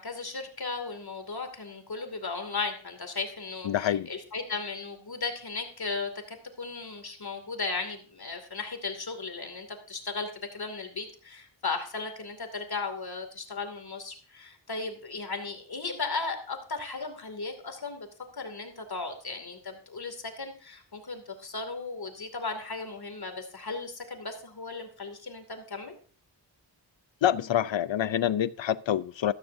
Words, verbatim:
كذا شركة والموضوع كان كلّه بيبقى أونلاين، فأنت شايف إنه ده حقيقي. الفايدة من وجودك هناك تكاد تكون مش موجودة يعني م في ناحية الشغل، لإن أنت بتشتغل كده، كده من البيت، فأحسن لك إن أنت ترجع وتشتغل من مصر. طيب يعني إيه بقى أكتر حاجة مخلّياك أصلًا بتفكّر إن أنت تقعد؟ يعني أنت بتقول السكن ممكن تخسره ودي طبعًا حاجة مهمة، بس هل السكن بس هو اللي مخلّيك إن أنت مكمّل؟ لأ بصراحة يعني أنا هنا النت حتى وسرعة